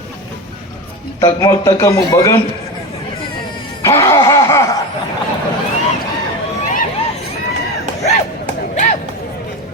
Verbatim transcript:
तकमक तकमक Burgman हा हा हा हा